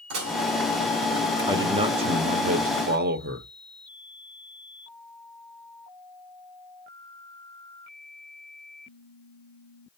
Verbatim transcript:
I did not turn my head to follow her.